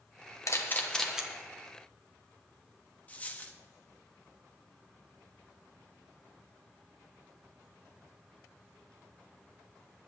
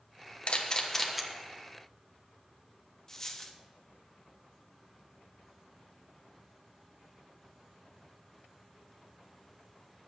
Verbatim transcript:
(no speech)